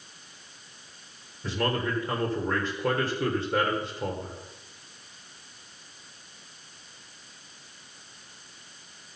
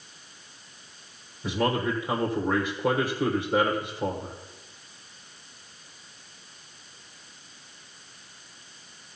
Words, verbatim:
His mother had come of a race quite as good as that of his father.